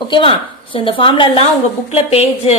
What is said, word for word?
ஓகேவா? சோ இந்த ஃபார்முலா எல்லாம் உங்க புக்ல பேஜ்